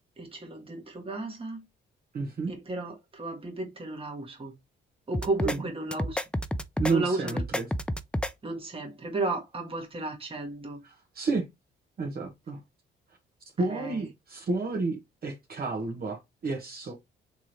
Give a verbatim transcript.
e ce l'ho dentro casa, mm-hmm. e però probabilmente non la uso, o comunque non la uso. Non, non la uso sempre. Perché... Non sempre, però a volte la accendo. Sì, esatto. Fuori, okay. fuori è calva, e so.